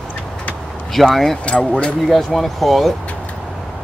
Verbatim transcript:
Giant, how, whatever you guys want to call it.